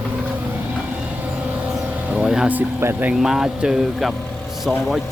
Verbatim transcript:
หนึ่งร้อยห้าสิบแปดแรงม้าเจอกับสองร้อย